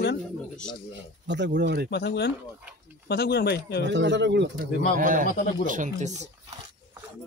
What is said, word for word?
মাথা ঘুরান মাথা ঘুরান মাথা ঘুরান ভাই মাথাটা ঘুরো মাথাটা ঘুরো শুনতেছি